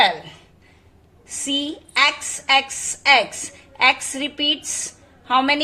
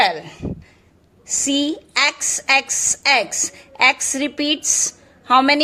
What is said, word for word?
L. C, X, X, X. X repeats how many